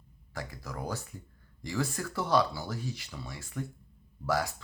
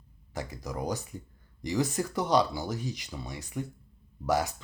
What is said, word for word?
так і дорослі. І усі, хто гарно, логічно мислить, без